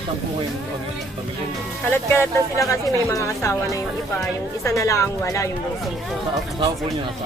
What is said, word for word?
Kalat-kalat na sila kasi may mga asawa na yung iba. Yung isa na lang wala, yung bunso ko. Sa asawa po niyo nasa?